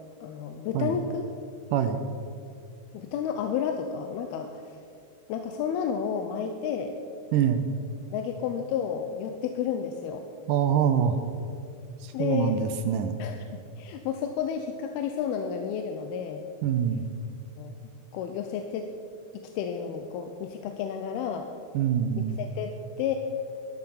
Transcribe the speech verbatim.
あの豚肉、はいはい、豚の脂とかなんかなんかそんなのを巻いて投げ込むと寄ってくるんですよ。ああ、そうなんでですね。もうそこで引っかかりそうなのが見えるので、うん、こう寄せて生きてるようにこう見せかけながら寄せてって